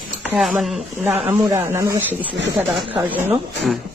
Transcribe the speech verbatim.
হ্যাঁ আমার আমার নানু বাসায় গেছিল পিঠা খাওয়ার জন্য,